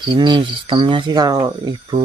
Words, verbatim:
Gini sistemnya sih kalau ibu